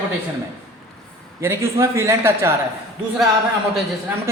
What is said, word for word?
Amortisation में, यानी कि उसमें फील एंड टच आ रहा है। दूसरा आप है एमोर्टाइजेशन।